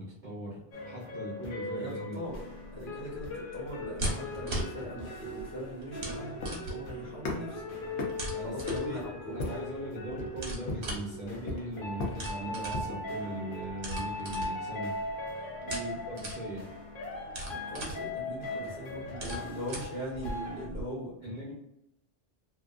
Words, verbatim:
تتطور حتى كل الفرق تتطور كده كده بتتطور لان حتى الفرقه الفرقه اللي مش هو هيحاول نفسه انا عايز اقول لك الدوري القوي ده كان السنه دي اللي عمال يعصب كل اللي سنه يبقى سيء كويس التمرين كان سيء ما هوش يعني اللي هو النجم